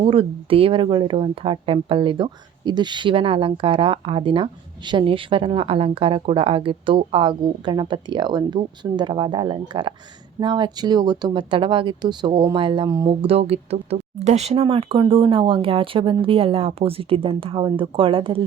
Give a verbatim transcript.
ಮೂರು ದೇವರುಗಳಿರುವಂತಹ ಟೆಂಪಲ್ ಇದು. ಇದು ಶಿವನ ಅಲಂಕಾರ, ಆ ದಿನ ಶನೇಶ್ವರನ ಅಲಂಕಾರ ಕೂಡ ಆಗಿತ್ತು, ಹಾಗೂ ಗಣಪತಿಯ ಒಂದು ಸುಂದರವಾದ ಅಲಂಕಾರ. ನಾವು ಆ್ಯಕ್ಚುಲಿ ಹೋಗೋದು ತುಂಬ ತಡವಾಗಿತ್ತು, ಸೊ ಹೋಮ ಎಲ್ಲ ಮುಗ್ದೋಗಿತ್ತು. ದರ್ಶನ ಮಾಡಿಕೊಂಡು ನಾವು ಹಂಗೆ ಆಚೆ ಬಂದ್ವಿ. ಅಲ್ಲ ಆಪೋಸಿಟ್ ಇದ್ದಂತಹ ಒಂದು ಕೊಳದಲ್ಲಿ